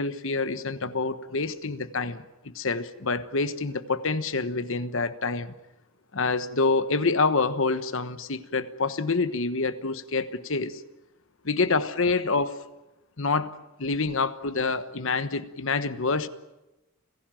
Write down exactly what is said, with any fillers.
Fear isn't about wasting the time itself, but wasting the potential within that time, as though every hour holds some secret possibility we are too scared to chase. We get afraid of not living up to the imagined, imagined version.